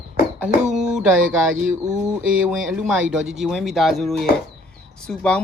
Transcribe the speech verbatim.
အလှူဒါရိုက်ကာကြီးဦးအေးဝင်းအလှူမကြီးဒေါ်ကြီးကြီးဝင်းမိသားစုတို့ရဲ့စူပေါင်း